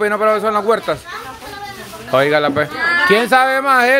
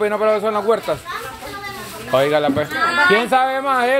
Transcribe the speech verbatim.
¿No para eso en las huertas? Oígala, pues. ¿Quién sabe más, eh?